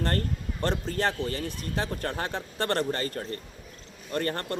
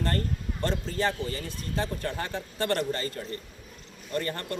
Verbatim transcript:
आई और प्रिया को यानी सीता को चढ़ाकर तब रघुराई चढ़े। और यहाँ पर